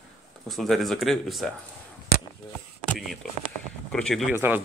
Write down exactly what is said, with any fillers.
Просто двері закрив і все. Фініто. Коротше, йду я зараз